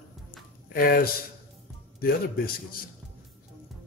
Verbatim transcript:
as the other biscuits.